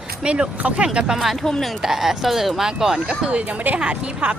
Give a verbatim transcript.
ไม่รู้เขาแข่งกันประมาณทุ่มหนึ่งแต่เสลอมาก่อนก็คือยังไม่ได้หาที่พัก